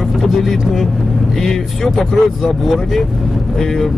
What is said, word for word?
водоэлитную, и все покроют заборами.